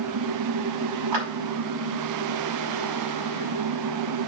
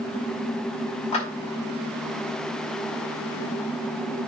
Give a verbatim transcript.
(no speech)